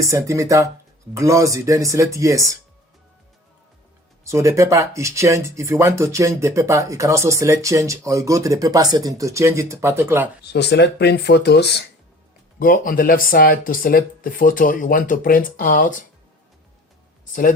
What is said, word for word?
centimeter glossy, then select yes. So the paper is changed. If you want to change the paper, you can also select change, or you go to the paper setting to change it to particular. So select print photos. Go on the left side to select the photo you want to print out. Select